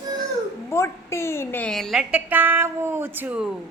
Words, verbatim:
બુટ્ટીને લટકાવું છું.